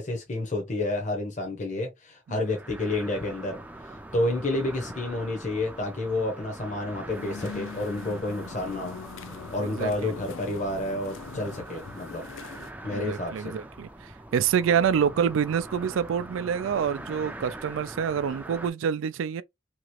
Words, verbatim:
ऐसी स्कीम्स होती है हर इंसान के लिए, हर व्यक्ति के लिए इंडिया के अंदर, तो इनके लिए भी एक स्कीम होनी चाहिए ताकि वो अपना सामान वहाँ पे बेच सके और उनको कोई नुकसान ना हो और उनका जो घर परिवार है वो चल सके, मतलब मेरे हिसाब एग्जैक्टली से। एग्जैक्टली इससे क्या है ना, लोकल बिजनेस को भी सपोर्ट मिलेगा और जो कस्टमर्स हैं अगर उनको कुछ जल्दी चाहिए